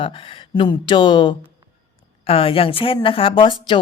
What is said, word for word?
หนุ่มโจอย่างเช่นนะคะบอสโจ